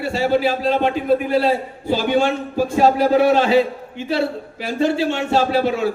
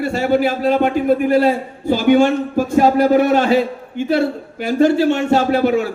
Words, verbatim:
साहेबांनी आपल्याला पाठिंबा दिलेला आहे. स्वाभिमान पक्ष आपल्या बरोबर आहे. इतर पॅन्थरचे माणसं आपल्या बरोबर